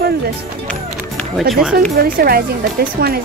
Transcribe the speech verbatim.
This one, this one. Which but this one? one's really surprising, but this one is